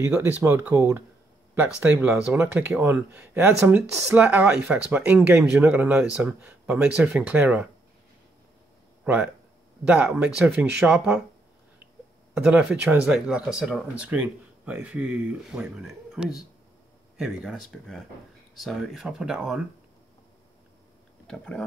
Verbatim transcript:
you got this mode called Black Stabilizer. When I click it on, it adds some slight artifacts, but in games you're not going to notice them, but makes everything clearer. Right, that makes everything sharper. I don't know if it translates like I said on, on screen, but if you wait a minute, here we go, that's a bit better. So if I put that on, did I put it on?